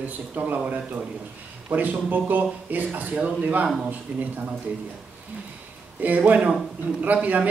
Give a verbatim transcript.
del sector laboratorio. Por eso un poco es hacia dónde vamos en esta materia. Eh, bueno, rápidamente.